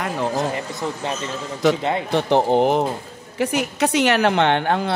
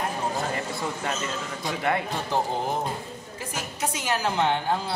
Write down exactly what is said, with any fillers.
Ano? Isang episode dati na ito nag-suday. Totoo. Kasi kasi nga naman ang